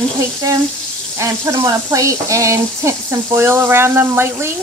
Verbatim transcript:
Take them and put them on a plate and tint some foil around them lightly.